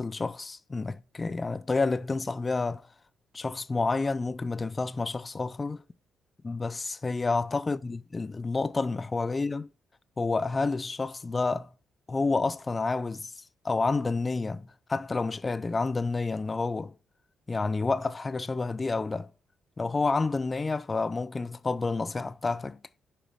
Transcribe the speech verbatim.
الشخص، انك يعني الطريقة اللي بتنصح بيها شخص معين ممكن ما تنفعش مع شخص آخر. بس هي أعتقد ال- النقطة المحورية هو هل الشخص ده هو أصلا عاوز أو عنده النية، حتى لو مش قادر عنده النية إن هو يعني يوقف حاجة شبه دي أو لأ. لو هو عنده النية فممكن يتقبل النصيحة بتاعتك،